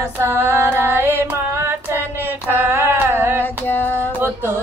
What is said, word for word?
साराए माठन खाजा वो तो